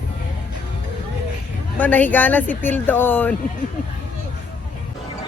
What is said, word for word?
Manahiga na si Phil doon.